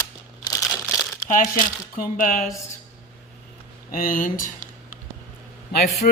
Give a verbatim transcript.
passion cucumbers, and my fruit.